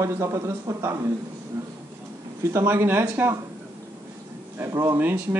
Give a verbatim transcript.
pode usar para transportar mesmo, né? Fita magnética é provavelmente